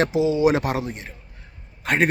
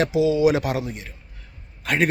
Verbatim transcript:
പോലെ പറന്നുയരും. കഴുക